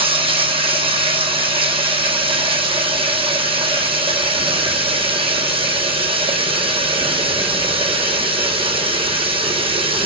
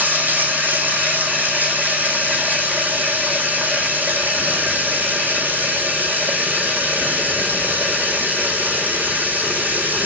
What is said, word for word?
(no speech)